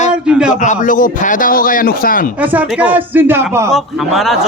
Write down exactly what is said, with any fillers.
आप लोगों को फायदा होगा या नुकसान? सरकार जिंदाबाद। हमारा